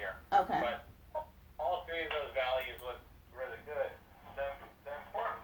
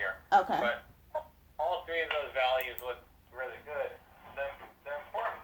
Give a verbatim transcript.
here. Okay. But all three of those values look really good. The, the important